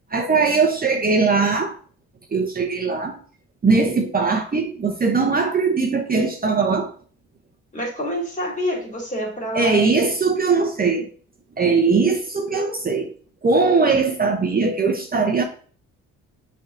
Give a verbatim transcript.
Mas aí eu cheguei lá, eu cheguei lá, nesse parque, você não acredita que ele estava lá? Mas como ele sabia que você ia para É lá? isso que eu não sei. É isso que eu não sei. Como ele sabia que eu estaria